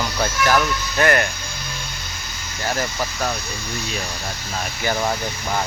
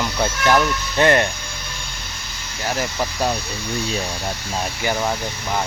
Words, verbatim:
કામકાજ ચાલુ છે, ક્યારે પતાવશે જોઈએ. રાતના અગિયાર વાગે બાર